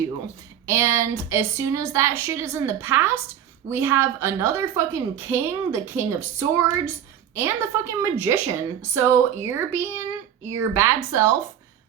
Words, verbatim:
you. And as soon as that shit is in the past, we have another fucking king, the King of Swords, and the fucking Magician. So you're being your bad self,